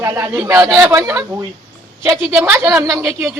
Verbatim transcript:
Mè ou telefon sa? Oui. Chè ti de moi, je l'am nan ge ki